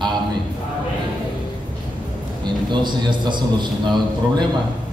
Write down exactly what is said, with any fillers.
Amén. Amén. Entonces ya está solucionado el problema.